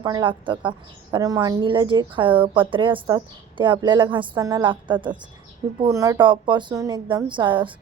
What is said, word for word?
पण लागतं का, कारण मांडणीला जे खा पत्रे असतात ते आपल्याला घासताना लागतातच. मी पूर्ण टॉपपासून एकदम सा